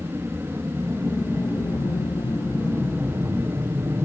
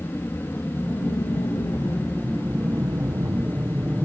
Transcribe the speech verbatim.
(no speech)